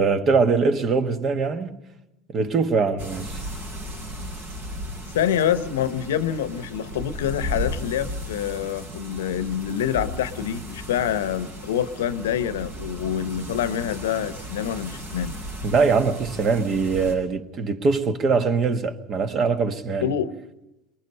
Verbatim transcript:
بتبعد القرش اللي هو بسنان يعني اللي تشوفه يعني. ثانية بس، ما مش يا ابني، ما- مش الاخطبوط كده الحالات اللي هي في في ال- اللي اللي على تحته دي، مش بقى هو كان دايرة واللي طالع منها ده سنان ولا مش سنان؟ لا يا عم مفيش سنان، دي دي دي بتشفط كده عشان يلزق، ملهاش اي علاقه بالسنان. طلوع